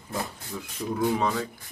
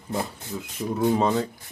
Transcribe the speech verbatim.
Bak, şu rulmanı